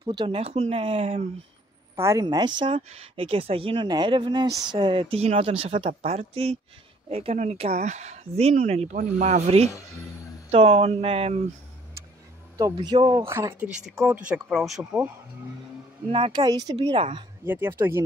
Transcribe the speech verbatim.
που τον έχουν πάρει μέσα και θα γίνουν έρευνες, τι γινόταν σε αυτά τα πάρτι. Κανονικά δίνουν λοιπόν οι μαύροι τον, τον πιο χαρακτηριστικό τους εκπρόσωπο να καεί στην πυρά, γιατί αυτό γίνεται.